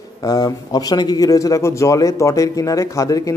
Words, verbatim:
অপশানে কী কী রয়েছে দেখো, জলে, তটের কিনারে, খাদের কিনারে,